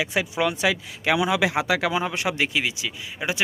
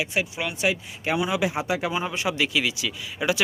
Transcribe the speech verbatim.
Back side front side কেমন হবে, হাতা কেমন হবে সব দেখিয়ে দিচ্ছি। এটা হচ্ছে